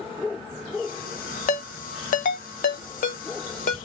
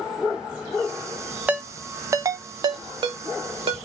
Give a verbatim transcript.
(no speech)